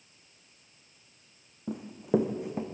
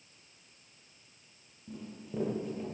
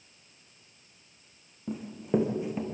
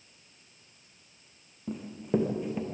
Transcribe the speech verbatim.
(no speech)